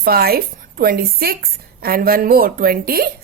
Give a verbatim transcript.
five, twenty-six and one more twenty.